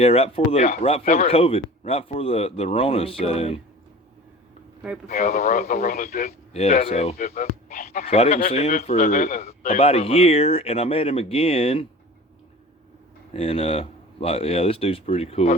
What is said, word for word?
Yeah, right for the yeah, right for never, the COVID, right for the the Rona set in. Right before yeah, the, the, the Rona did. Yeah, so in, did so I didn't see him for about a year, and I met him again, and uh, like yeah, this dude's pretty cool.